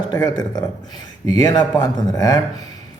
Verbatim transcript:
ಅಷ್ಟೇ ಹೇಳ್ತಿರ್ತಾರೆ. ಈಗೇನಪ್ಪ ಅಂತಂದರೆ